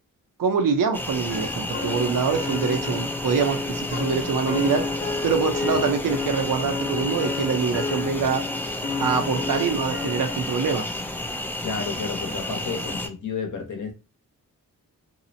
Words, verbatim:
¿Cómo lidiamos con la inmigración? Porque por un lado es un derecho, podríamos decir que es un derecho humano mundial, pero por otro lado también tienes que recordar lo mismo de que la inmigración venga a aportar y no a generar un problema. Claro, claro, porque aparte el sentido de pertenecer